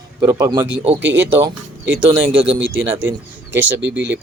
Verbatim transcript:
Pero pag maging okay ito, ito na yung gagamitin natin kaysa bibili